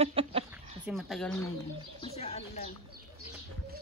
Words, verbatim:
Kasi matagal na yun. Masya Allah.